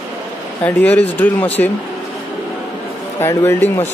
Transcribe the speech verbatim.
And here is drill machine and welding machine.